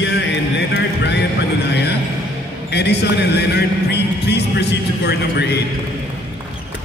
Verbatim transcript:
And Leonard Brian Panulaya. Edison and Leonard, please proceed to court number eight.